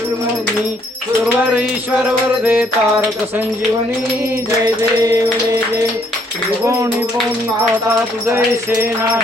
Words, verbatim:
सुरवर ईश्वर वरदे तारक संजीवनी जय देव जय देव त्रिभुवनी पूर्णमाता तुझे सेना